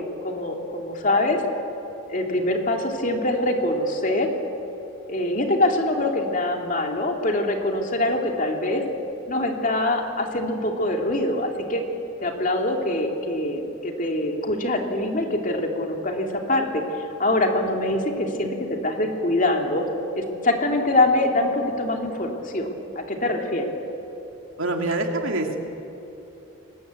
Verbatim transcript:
como, como sabes, el primer paso siempre es reconocer, eh, en este caso no creo que es nada malo, pero reconocer algo que tal vez nos está haciendo un poco de ruido. Así que te aplaudo que, que, que te escuches a ti misma y que te reconozcas esa parte. Ahora, cuando me dices que sientes que te estás descuidando, exactamente dame, dame un poquito más de información. ¿A qué te refieres? Bueno, mira, déjame decir.